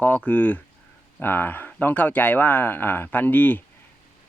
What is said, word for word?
ก็คืออ่าต้องเข้าใจว่าอ่าพันธุ์ดี